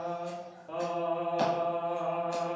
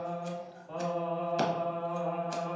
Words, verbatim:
(no speech)